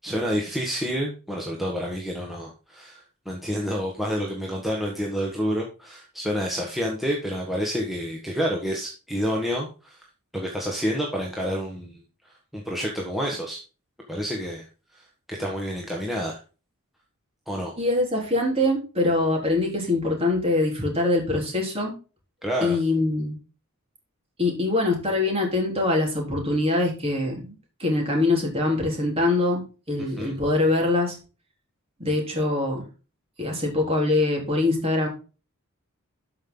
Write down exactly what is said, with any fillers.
Suena difícil, bueno, sobre todo para mí que no, no, no entiendo más de lo que me contás, no entiendo del rubro. Suena desafiante, pero me parece que, que claro, que es idóneo lo que estás haciendo para encarar un, un proyecto como esos. Me parece que, que está muy bien encaminada, ¿o no? Y es desafiante, pero aprendí que es importante disfrutar del proceso Claro, y, y, y bueno, estar bien atento a las oportunidades que, que en el camino se te van presentando, el, el ujú, poder verlas. De hecho, eh, hace poco hablé por Instagram